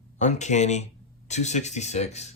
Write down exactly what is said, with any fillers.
Uncanny two sixty-six.